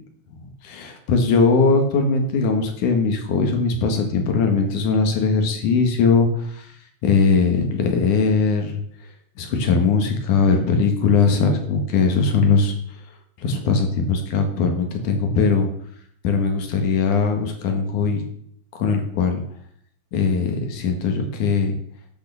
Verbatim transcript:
Pues yo actualmente digamos que mis hobbies o mis pasatiempos realmente son hacer ejercicio, eh, leer, escuchar música, ver películas, ¿sabes? Como que esos son los, los pasatiempos que actualmente tengo, pero, pero me gustaría buscar un hobby con el cual eh, siento yo que